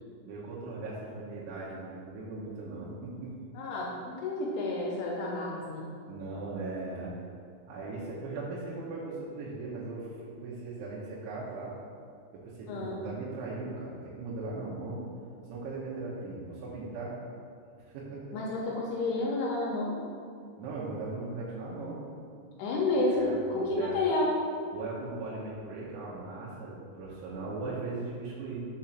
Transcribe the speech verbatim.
Meio controversa essa minha idade, não não ligo muito não. Ah, entendi, tem essa canal, assim. Não, é. Aí cê- eu já pensei em comprar impressora três D, mas eu f- pensei assim, além de ser caro, tá? Eu pensei, pô, Ah, tá me traindo, cara. Tem que modelar na mão. Senão cadê minha terapia? Vou só pintar? mas você conseguiria modelar na mão? Não, eu modelo meu boneco na mão. É É, mesmo? Com eu que pego material? ou é com polymer cray, que é uma massa profissional, ou às vezes de biscuit.